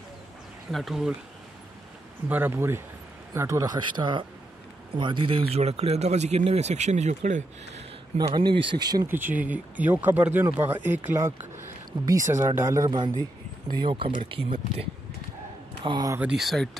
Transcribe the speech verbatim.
دا ټول بره پورې دا ټوله خشته وادي دی جوړ کړی دغسې کې نوی سیکشن یې جوړ کړی نو هغه نوي سیکشن کې چې یو قبر دی نو په هغه ایک لاک بیس هزار ډالر باندې د یو قبر قیمت دی هغه دې سایډ